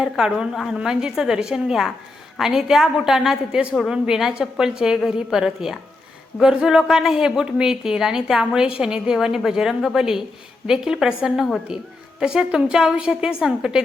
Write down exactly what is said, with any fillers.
काढून हनुमानजीचं दर्शन घ्या आणि त्या बुटांना तिथे सोडून बिना चप्पलचे घरी परत या. गरजू लोकांना हे बूट मिळतील आणि त्यामुळे शनिदेव आणि बजरंगबली देखील प्रसन्न होतील. तसेच तुमच्या आयुष्यातील संकटे